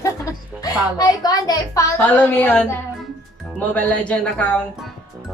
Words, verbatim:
Follow. Ay, go on, follow, follow me on Mobile Legend account.